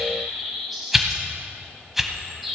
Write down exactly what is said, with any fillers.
(no speech)